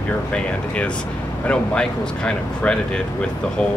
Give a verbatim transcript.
your band is, I know Michael's kind of credited with the whole